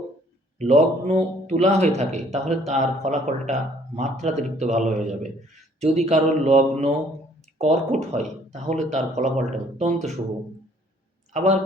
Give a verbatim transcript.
লগ্ন তুলা হয়ে থাকে তাহলে তার ফলাফলটা মাত্রাতিরিক্ত ভালো হয়ে যাবে। যদি কারোর লগ্ন কর্কট হয় তাহলে তার ফলাফলটা অত্যন্ত শুভ। আবার